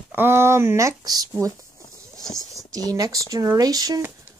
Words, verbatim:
Um, next, with the next generation,